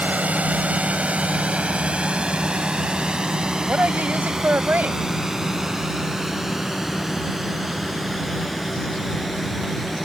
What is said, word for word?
What are you using for a brake?